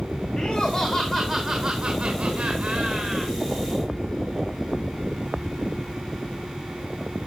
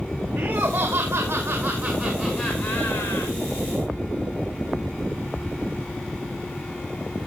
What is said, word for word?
(no speech)